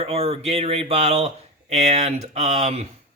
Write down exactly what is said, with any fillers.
or Gatorade bottle, and um,